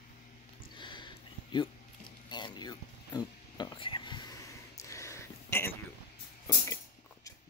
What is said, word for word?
You. And you. Oh, okay. And you. Okay.